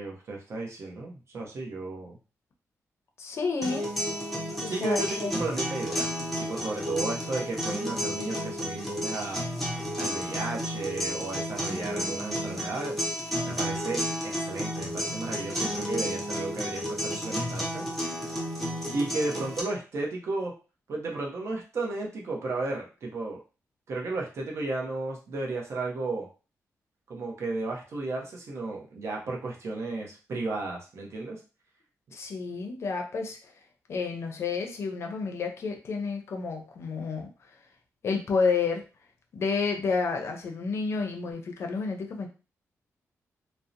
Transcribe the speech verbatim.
lo que usted está diciendo. O sea, sí, yo... Sí. Sí, yo tengo la misma idea. Tipo, sobre todo esto de que pueden haber niños que son inmunes a, al V I H o a desarrollar algunas enfermedades. Me parece excelente, me parece maravilloso. Creo que debería ser algo que debería empezar a implementarse. Y que de pronto lo estético, pues de pronto no es tan ético, pero a ver, tipo, creo que lo estético ya no debería ser algo como que deba estudiarse, sino ya por cuestiones privadas, ¿me entiendes? Sí, ya pues, eh, no sé, si una familia que tiene como, como el poder de, de a- hacer un niño y modificarlo genéticamente,